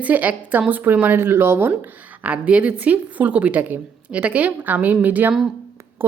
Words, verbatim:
দিচ্ছি এক চামচ পরিমাণের লবণ আর দিয়ে দিচ্ছি ফুলকপিটাকে। এটাকে আমি মিডিয়াম